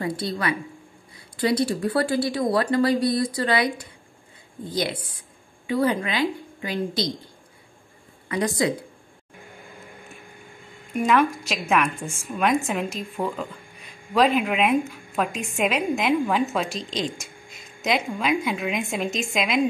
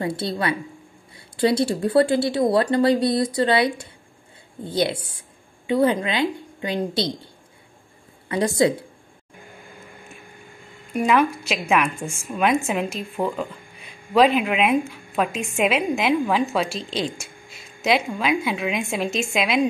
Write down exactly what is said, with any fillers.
twenty-one. twenty-two. Before twenty-two, what number we used to write? Yes, two hundred twenty. Understood? Now check the answers. one seventy-four, one hundred forty-seven, then one forty-eight. That one hundred seventy-seven